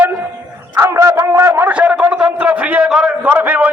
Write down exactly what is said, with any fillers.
আমরা বাংলার মানুষের গণতন্ত্র ফিরিয়ে ঘরে ঘরে ফিরব।